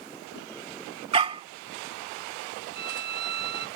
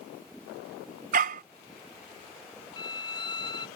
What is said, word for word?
(no speech)